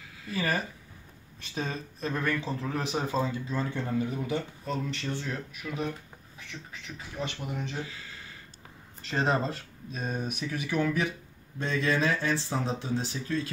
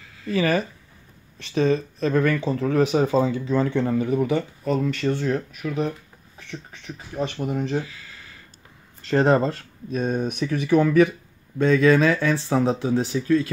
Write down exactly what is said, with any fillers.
Yine işte ebeveyn kontrolü vesaire falan gibi güvenlik önlemleri de burada alınmış yazıyor. Şurada küçük küçük açmadan önce şeyler var. sekiz yüz iki nokta on bir B G N en standartlarını destekliyor.